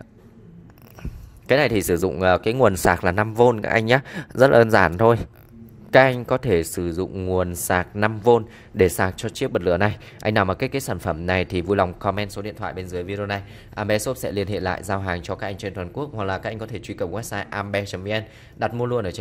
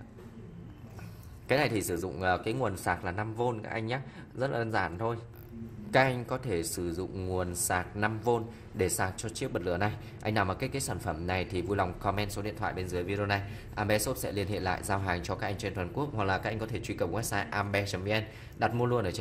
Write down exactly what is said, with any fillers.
Cái này thì sử dụng cái nguồn sạc là năm vôn các anh nhé. Rất là đơn giản thôi. Các anh có thể sử dụng nguồn sạc năm vôn để sạc cho chiếc bật lửa này. Anh nào mà cái cái sản phẩm này thì vui lòng comment số điện thoại bên dưới video này. Ambe Shop sẽ liên hệ lại giao hàng cho các anh trên toàn quốc, hoặc là các anh có thể truy cập website ambe chấm vn đặt mua luôn ở trên